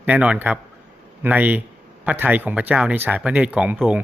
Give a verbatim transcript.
แน่นอนครับในพระทัยของพระเจ้าในสายพระเนตรของพระองค์